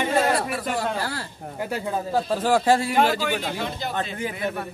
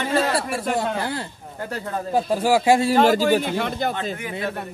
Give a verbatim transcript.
कहता छड़ा दे सत्तर सौ आख्या सी जी मर्जी पुछ